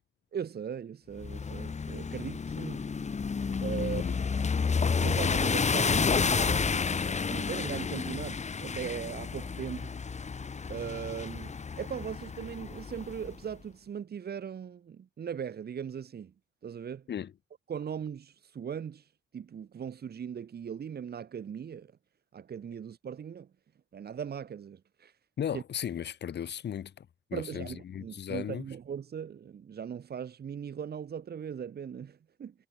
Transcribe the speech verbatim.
Eu sei, eu sei, eu sei. Eu acredito que sim. Uh, era um grande campeonato, até há pouco tempo. Uh, é pá, vocês também sempre, apesar de tudo, se mantiveram na berra, digamos assim. Estás a ver? Hum. Com nomes soantes, tipo, que vão surgindo aqui e ali, mesmo na academia. A academia do Sporting não, não é nada má, quer dizer. Não, Sempre, sim, mas perdeu-se muito, pá. Nós já temos não, aí muitos não tem anos. força, já não faz mini Ronaldos outra vez, é pena.